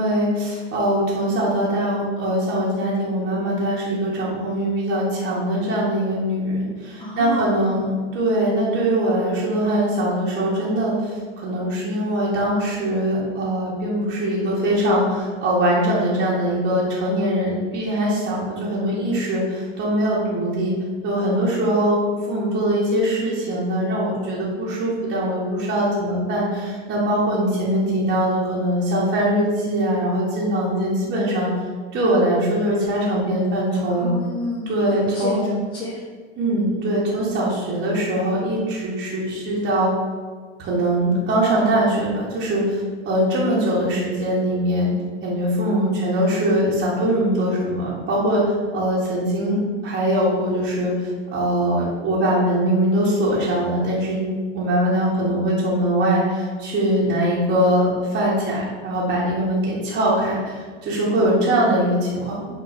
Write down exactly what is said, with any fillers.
对，呃，我从小到大，呃，像我家庭，我妈妈她是一个掌控欲比较强的这样的一个女人。那可哦。能对，那对于我来说的话，小的时候真的可能是因为当时，呃，并不是一个非常，呃，完整的这样的一个成年人，毕竟还小嘛，就很多意识都没有独立。有很多时候父母做的一些事情呢，让我觉得不舒服，但我又不知道怎么办。那包括你前面提到的，可能像翻日记啊，然后进房间，基本上对我来说都是家常便饭。从哦，对，了解从了解。嗯，对，从小学的时候一直持续到可能刚上大学吧，就是，呃，这么久的时间里面，感觉父母全都是想做什么做什么。包括，呃，曾经还有过就是，呃，我把门明明都锁上了，但是我妈妈她可能会从门外去拿一个发卡，然后把那个门给撬开，就是会有这样的一个情况。